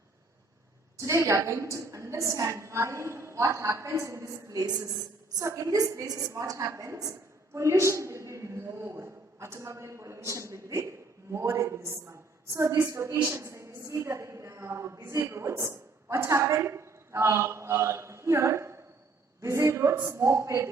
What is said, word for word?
Today we are going to understand why, what happens in these places. So in these places what happens? Pollution will be more. Automobile pollution will be more in this one. So these locations, when you see the uh, busy roads, what happened? Uh, uh, here, busy roads, smoke will be